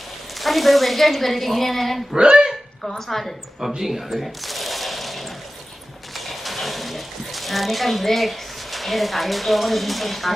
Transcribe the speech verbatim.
Kan di baru aja juga ada di gini kan? Really? Kalau nggak salah ada. P U B G nggak ada kan? Nah ini kan break. Ini ada kayu tuh, aku udah bisa sekali.